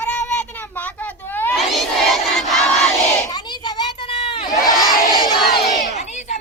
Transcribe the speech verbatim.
కనీస వేతనం కావాలి. కనీస వేతనం